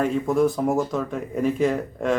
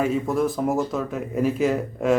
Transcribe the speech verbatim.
ഈ പൊതുസമൂഹത്തോട്ട് എനിക്ക്